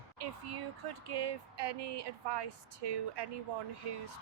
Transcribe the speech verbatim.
If you could give any advice to anyone who's